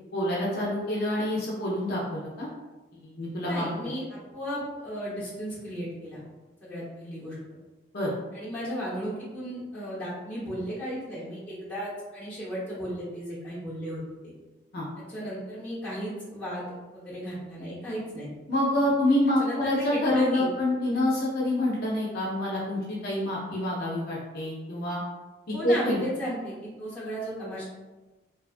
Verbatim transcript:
बोलायला चालू केलं आणि असं बोलून दाखवलं का? की मी तुला नाही, माफ मी आपोआप अ, डिस्टन्स क्रिएट केला, सगळ्यात पहिली गोष्ट. बरं. आणि माझ्या वागणुकीतून अ, दाख मी बोलले काहीच नाही. मी एकदाच आणि शेवटचं बोलले ते जे काही बोलले होते ते. हां. त्याच्यानंतर मी काहीच वाद वगैरे घातला नाही, काहीच नाही. मग अ, तुम्ही माफ त्याच्यानंतर ते करायचं ठरवलं, मिटलंही. पण तिनं असं कधी म्हटलं नाही का, मला तुमची ताई माफी मागावी वाटते किंवा मी हो खूप ना, मी तुम तेच सांगते, की तो सगळा जो तमाशा